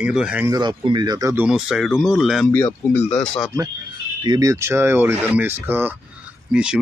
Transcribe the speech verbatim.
ये तो हैंगर आपको मिल जाता है दोनों साइडों में और लैम्प भी आपको मिलता है साथ में, तो ये भी अच्छा है। और इधर में इसका नीचे